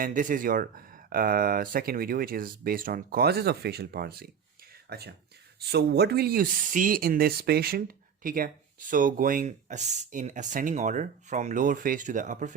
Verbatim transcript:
and this is your uh, second video, which is based on causes of facial palsy. Acha. So what will you see in this patient? Okay. So going in ascending order from lower face to the upper face.